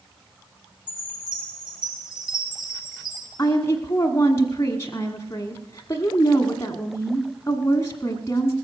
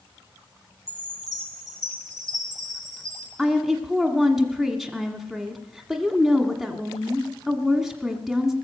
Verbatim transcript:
I am a poor one to preach, I am afraid, but you know what that will mean. A worse breakdown